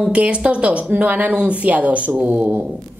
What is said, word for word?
Aunque estos dos no han anunciado su,